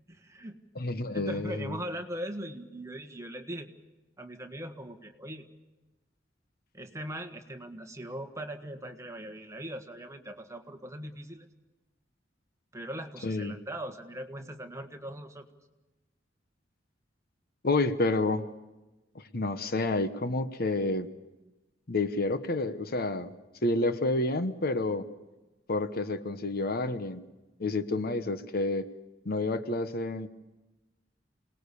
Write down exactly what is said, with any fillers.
Entonces veníamos hablando de eso y, y yo, y yo les dije a mis amigos como que, oye, este man, este man nació para que, para que le vaya bien en la vida. O sea, obviamente ha pasado por cosas difíciles, pero las cosas se le han Sí. dado. O sea, mira cómo está, está mejor que todos nosotros. Uy, pero uy, no sé, ahí como que difiero que, o sea, sí le fue bien, pero porque se consiguió a alguien. Y si tú me dices que no iba a clase